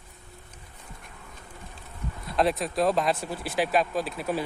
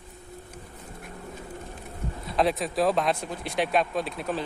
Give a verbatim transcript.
आप देख सकते हो बाहर से कुछ इस टाइप का आपको दिखने को मिल